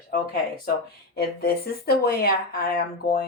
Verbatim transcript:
Okay, so if this is the way I, I am going